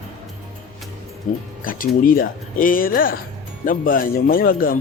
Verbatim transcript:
katumulira era nabanja omanyi bagamba